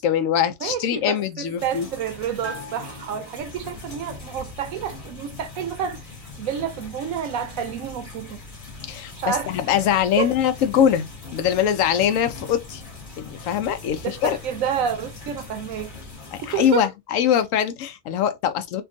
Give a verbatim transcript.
كمان وهتشتري ماشي، بس ايمج بفلوس. الستر، الرضا، الصحة، والحاجات دي شايفة ان هي مستحيل مستحيل مثلا فيلا في الجونة اللي هتخليني مبسوطة، مش بس عارفة. هبقى زعلانه في الجونه بدل ما انا زعلانه في اوضتي، يعني فاهمه ايه ده الفكره؟ التفكير ده، بصي انا فاهماك. ايوه ايوه فعلا، اللي هو طب اصل